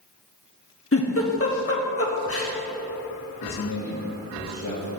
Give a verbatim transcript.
Also, ja.